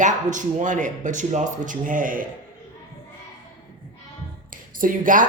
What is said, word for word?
got what you wanted, but you lost what you had. So you got